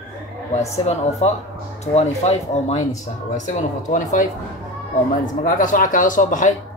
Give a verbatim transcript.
waa seven over twenty-five oo minus ah waa seven over twenty-five oo minus marka halkaas waxa ka soo baxay